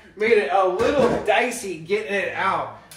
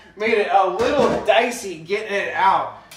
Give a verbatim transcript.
Made it a little dicey getting it out.